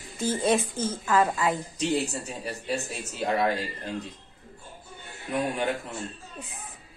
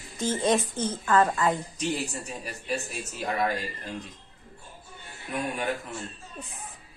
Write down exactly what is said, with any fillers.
T S E R I. T H S H E R R I N G. No, not a common.